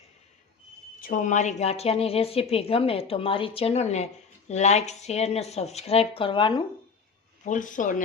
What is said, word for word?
જો મારી ગાંઠિયાની રેસીપી ગમે તો મારી ચેનલને લાઇક, શેર ને સબસ્ક્રાઈબ કરવાનું ભૂલશો નહીં.